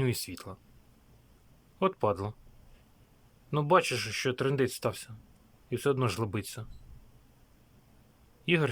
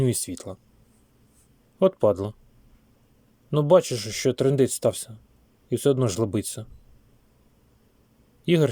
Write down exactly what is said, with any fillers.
і світла. От падло. Ну бачиш, що трындець стався. І все одно жлобиться. Ігор